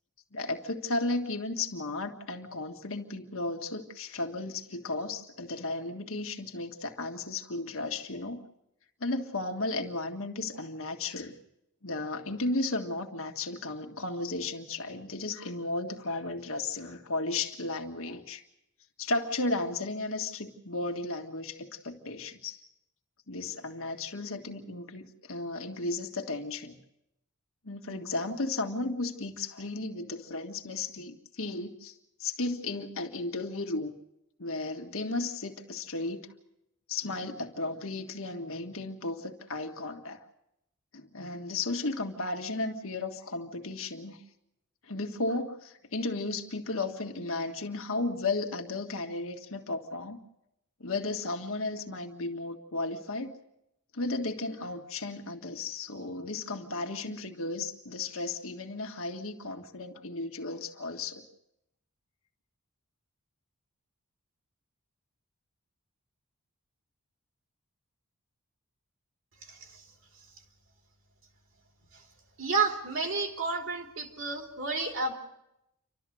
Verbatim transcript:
The effects are like even smart and confident people also struggles because the time limitations makes the answers feel rushed, you know. And the formal environment is unnatural. The interviews are not natural con- conversations, right? They just involve the formal dressing, polished language, structured answering, and a strict body language expectations. This unnatural setting incre- uh, increases the tension. And for example, someone who speaks freely with the friends may sti- feel stiff in an interview room where they must sit straight, smile appropriately, and maintain perfect eye contact. And the social comparison and fear of competition. Before interviews, people often imagine how well other candidates may perform, whether someone else might be more qualified, whether they can outshine others. So, this comparison triggers the stress even in a highly confident individuals also. Yeah, many confident people worry